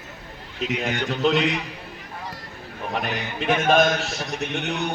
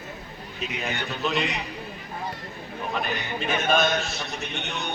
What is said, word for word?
Tingnan sa tuloy. Pagkakit pinagdaan sa pagkakilo